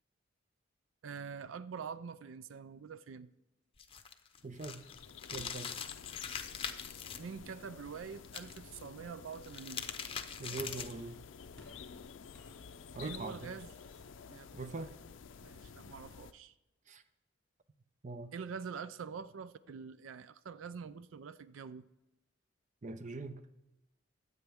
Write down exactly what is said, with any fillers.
آه، أكبر عظمة في الإنسان موجودة فين؟ في الفخذ. في الفخذ. مين كتب رواية ألف وتسعمية وأربعة وتمانين؟ الرضا. إيه هو عارفها. الغاز؟ يا ابن عارفها. اللعيبة. ماشي، لا معرفهاش. اه. إيه الغاز الأكثر وفرة في ال... يعني أكتر غاز موجود في الغلاف الجوي؟ نيتروجين.